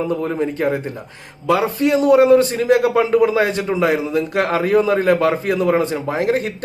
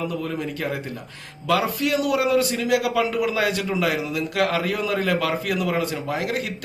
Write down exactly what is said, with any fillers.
എന്ന് പോലും എനിക്കറിയത്തില്ല. ബർഫി എന്ന് പറയുന്ന ഒരു സിനിമയൊക്കെ പണ്ട് ഇവിടുന്ന് അയച്ചിട്ടുണ്ടായിരുന്നു. നിങ്ങൾക്ക് അറിയോന്നറിയില്ല. ബർഫി എന്ന് പറയുന്ന സിനിമ ഭയങ്കര ഹിറ്റ്